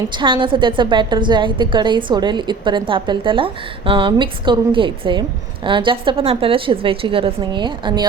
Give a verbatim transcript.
छान असं त्याचं बॅटर जे आहे ते कढई सोडेल इथपर्यंत आपल्याला त्याला मिक्स करून घ्यायचं आहे. जास्त पण आपल्याला शिजवायची गरज नाही आहे. आणि